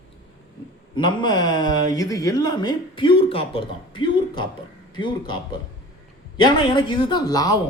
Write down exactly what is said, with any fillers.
நம்ம இது எல்லாமே பியூர் காப்பர் தான், பியூர் காப்பர் பியூர் காப்பர். ஏன்னா எனக்கு இதுதான் லாபம்.